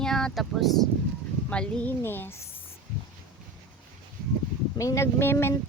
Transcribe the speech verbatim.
niya, tapos malinis. May nagme-maintain